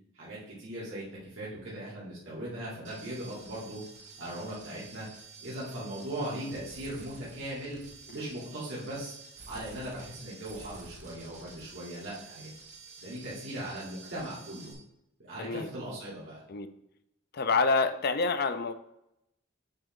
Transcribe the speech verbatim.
حاجات كتير زي التكييفات وكده إحنا بنستوردها، فده بيضغط برضه على العملة بتاعتنا. إذًا فالموضوع ليه تأثير متكامل مش مقتصر بس على إن أنا باحس إن الجو حر شوية أو برد شوية، لأ يعني ده ليه تأثير على المجتمع كله، على جميل، كافة الأصعدة بقى. جميل. طَب على تعليقًا على المو